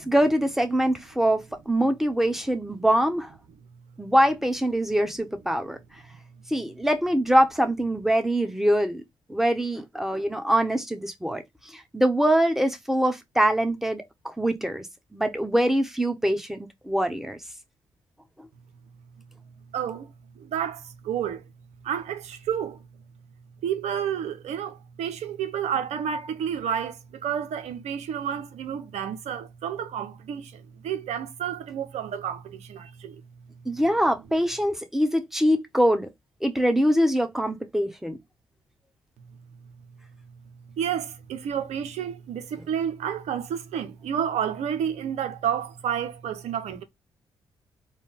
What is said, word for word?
Let's go to the segment for motivation bomb. Why patient is your superpower? See, let me drop something very real, very uh, you know honest to this world. The world is full of talented quitters, but very few patient warriors. Oh, that's gold. And it's true. People, you know, patient people automatically rise because the impatient ones remove themselves from the competition. They themselves remove from the competition actually. Yeah, patience is a cheat code. It reduces your competition. Yes, if you're patient, disciplined, and consistent, you are already in the top five percent of